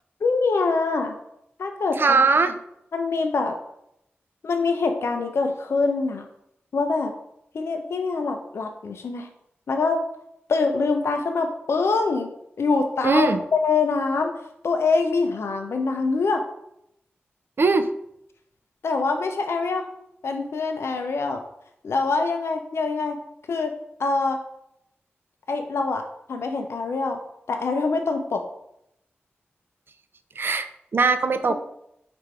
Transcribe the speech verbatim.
ไม่มีอะถ้าเกิดว่าคะมันมีแบบมันมีเหตุการณ์นี้เกิดขึ้นนะว่าแบบพี่เรียพี่เมียหลับหลับอยู่ใช่ไหมแล้วก็ตื่นลืมตาขึ้นมาปึ้งอยู่ใต้อืมทะเลน้ำตัวเองมีหางเป็นนางเงือกอืมแต่ว่าไม่ใช่แอเรียลเป็นเพื่อนแอเรียลแล้วว่ายังไงยังไงคือเออไอเราอะหันไปเห็นแอเรียลแต่แอเรียลไม่ตรงปกหน้าก็ไม่ตก